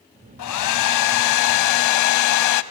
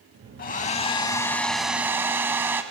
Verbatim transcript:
(no speech)